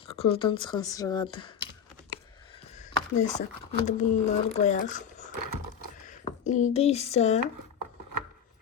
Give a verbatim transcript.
Kukurudan çıxan sırğadır. Neyse, indi bunları qoyaq. İndi isə